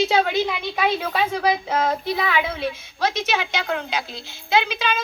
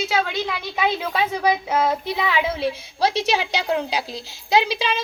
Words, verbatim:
तिच्या वडिलांनी काही लोकांसोबत तिला अडवले व तिची हत्या करून टाकली। तर मित्रांनो